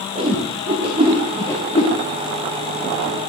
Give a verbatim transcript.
(no speech)